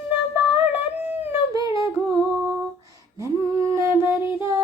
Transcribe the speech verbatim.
ನನ್ನ ಬಾಳನ್ನು ಬೆಳಗೋ ನನ್ನ ಬರಿದ